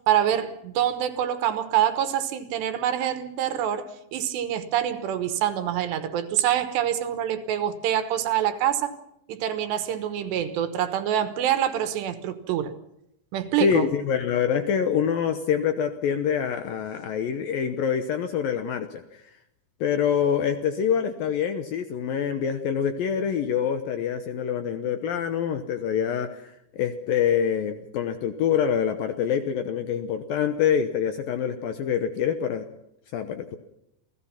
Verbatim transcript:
para ver dónde colocamos cada cosa sin tener margen de error y sin estar improvisando más adelante. Porque tú sabes que a veces uno le pegostea cosas a la casa y termina haciendo un invento, tratando de ampliarla pero sin estructura. ¿Me explico? Sí, sí, bueno, la verdad es que uno siempre tiende a, a, a ir improvisando sobre la marcha. Pero este sí, vale, está bien, sí, tú me envías qué es lo que quieres y yo estaría haciendo el levantamiento de plano, este, estaría este, con la estructura, lo de la parte eléctrica también que es importante, y estaría sacando el espacio que requieres para, o sea, para tú.